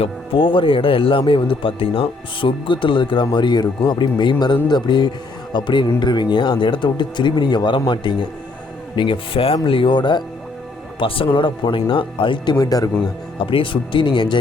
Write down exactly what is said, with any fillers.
போகிற இடம் எல்லாமே வந்து பார்த்திங்கன்னா சொர்க்கத்தில் இருக்கிற மாதிரியே இருக்கும். அப்படியே மெய் மறந்து அப்படியே அப்படியே நின்றுவீங்க. அந்த இடத்த விட்டு திரும்பி நீங்கள் வர மாட்டீங்க. நீங்கள் ஃபேமிலியோட பசங்களோட போனீங்கன்னா அல்டிமேட்டாக இருக்குங்க. அப்படியே சுற்றி நீங்கள் என்ஜாய்